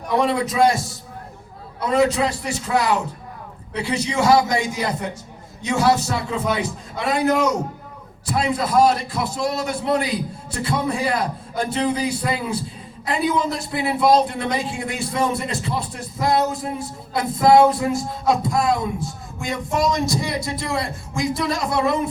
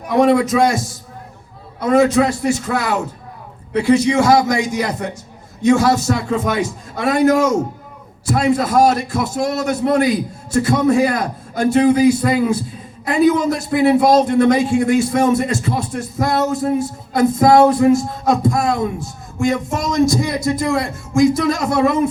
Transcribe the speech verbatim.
I want to address, I want to address this crowd, because you have made the effort, you have sacrificed, and I know times are hard. It costs all of us money to come here and do these things. Anyone that's been involved in the making of these films, it has cost us thousands and thousands of pounds. We have volunteered to do it. We've done it of our own